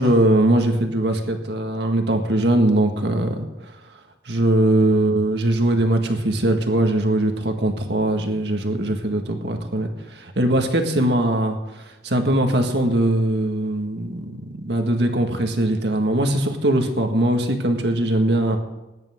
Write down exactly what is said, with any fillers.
Euh, moi, j'ai fait du basket euh, en étant plus jeune, donc euh, je, j'ai joué des matchs officiels, tu vois, j'ai joué du trois contre trois, j'ai j'ai joué- j'ai fait de tout pour être honnête. Et le basket, c'est ma, c'est un peu ma façon de, ben, de décompresser littéralement. Moi, c'est surtout le sport. Moi aussi, comme tu as dit, j'aime bien.